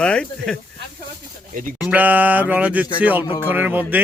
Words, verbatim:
Right আমরা রওনা দিচ্ছি অল্পক্ষণের মধ্যে।